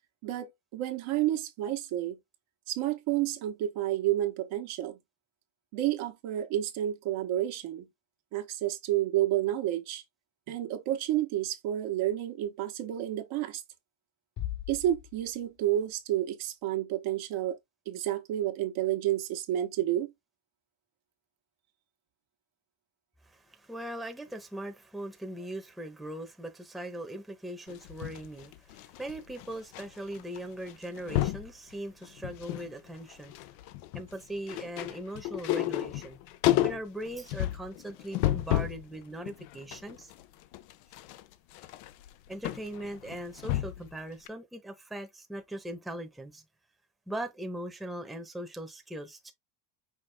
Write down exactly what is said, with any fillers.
But when harnessed wisely, smartphones amplify human potential. They offer instant collaboration, access to global knowledge, and opportunities for learning impossible in the past. Isn't using tools to expand potential exactly what intelligence is meant to do? Well, I get that smartphones can be used for growth, but societal implications worry me. Many people, especially the younger generations, seem to struggle with attention, empathy, and emotional regulation. When our brains are constantly bombarded with notifications, entertainment, and social comparison, it affects not just intelligence, but emotional and social skills.